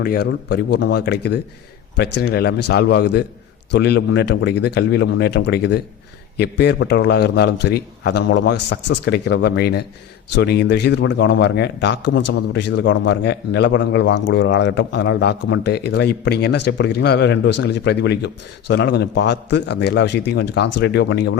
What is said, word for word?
அருள் பரிபூர்ணமாக கிடைக்குது. பிரச்சனைகள் எல்லாமே சால்வ் ஆகுது. தொழிலில் முன்னேற்றம் கிடைக்குது, கல்வியில் முன்னேற்றம் கிடைக்குது. எப்பேற்பட்டவர்களாக இருந்தாலும் சரி அதன் மூலமாக சக்ஸஸ் கிடைக்கிறது தான் மெயின். ஸோ நீங்கள் இந்த விஷயத்தில் மட்டும் கவனமாக இருங்க. டாக்குமெண்ட் சம்மந்தப்பட்ட விஷயத்தில் கவனமாக இருங்க. நிலப்படங்கள் வாங்கக்கூடிய ஒரு காலகட்டம். அதனால் டாக்குமெண்ட்டு இதெல்லாம் இப்போ நீங்கள் என்ன ஸ்டெப் எடுக்கிறீங்களோ அதெல்லாம் ரெண்டு வருஷம் கழிச்சு பிரதிபலிக்கும். ஸோ அதனால் கொஞ்சம் பார்த்து அந்த எல்லா விஷயத்தையும் கொஞ்சம் கான்சன்ட்ரேட்டிவாக பண்ணிங்க.